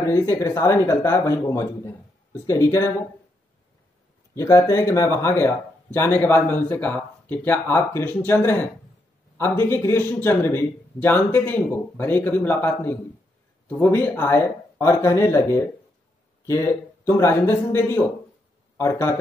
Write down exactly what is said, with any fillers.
Library से एक रिसाला निकलता है, वहीं वो मौजूद है, उसके एडिटर हैं वो। ये कहते हैं कि मैं वहां गया, जाने के बाद मैं उनसे कहा कि क्या आप कृष्णचंद्र हैं? अब देखिए कृष्णचंद्र भी जानते थे इनको, भले ही कभी मुलाकात नहीं हुई, तो वो भी आए और कहने लगे कि तुम राजेंद्र सिंह बेदी हो, और कहा